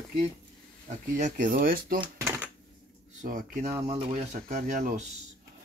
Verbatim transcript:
Aquí, aquí ya quedó esto. So, aquí nada más le voy a sacar ya los